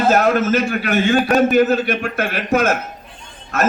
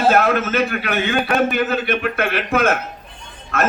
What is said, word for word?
திராவிட முன்னேற்ற கழகம் தேர்ந்தெடுக்கப்பட்ட வேட்பாளர்